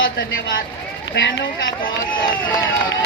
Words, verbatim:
धन्यवाद, बहनों का बहुत बहुत धन्यवाद।